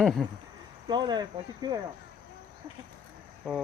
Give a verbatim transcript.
lâu rồi bỏ chiếc chưa rồi.